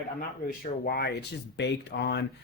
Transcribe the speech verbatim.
I'm not really sure why. It's just baked on